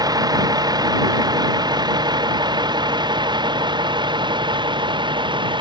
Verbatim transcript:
(no speech)